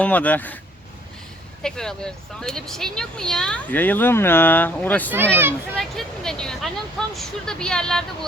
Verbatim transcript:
Olmadı. Tekrar alıyoruz sonra. Öyle bir şeyin yok mu ya? Yayılım ya. Uğraştırma beni. Felaket mi deniyor? Annem tam şurada bir yerlerde bu.